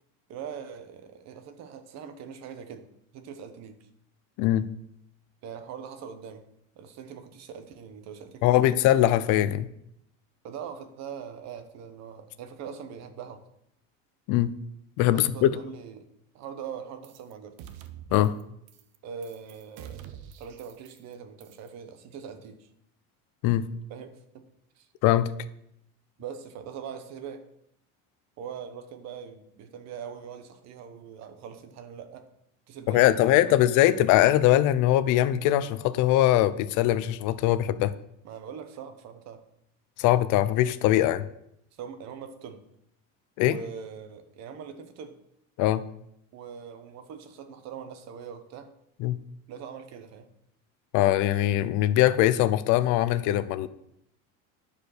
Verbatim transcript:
يبقى اصل انت الصراحه ما اتكلمناش في حاجه زي كده، بس انت ما سالتنيش. امم. يعني الحوار ده حصل قدامي، بس انت ما كنتش سالتيني، انت لو سالتني كنت هو قلت لك. بيتسلى حرفيا يعني. فده اه فده قاعد كده اللي هو هي فكره اصلا بيحبها. امم. بحب بس صاحبته. فتقول لي الحوار ده اه الحوار ده حصل مع جارتي. اه. آه... طب انت ما قلتليش ليه؟ طب انت مش عارف ايه، اصل انت ما سالتيش. امم. فاهم؟ فهمتك. بس فده طبعا استهبال. هو الواد كان بقى بيهتم بيها قوي ويقعد يصحيها و- وخلاص امتحان ولا لا، اتصل طب هي بيا. طب هي طب ازاي تبقى اخده بالها ان هو بيعمل كده عشان خاطر هو بيتسلى مش عشان خاطر هو بيحبها؟ ما بقول لك صعب صعب تعرف. صعب تعرف، مفيش طريقة يعني. بس هم يعني هم في طب، و ايه. يعني هم الاتنين في طب، اه. و- ومفروض شخصيات محترمه والناس سويه وبتاع. مم. لقيته عمل كده، فاهم؟ اه يعني من بيئة كويسة ومحترمة وعمل كده، امال.